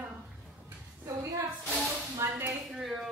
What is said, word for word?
So we have school Monday through